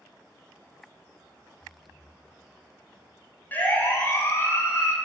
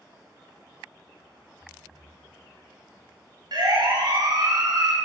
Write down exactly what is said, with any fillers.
(no speech)